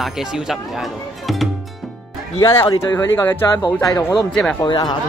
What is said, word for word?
嘅燒汁而家喺度。而家咧，我哋就要去呢個嘅張保濟度，我都唔知係咪去啦嚇。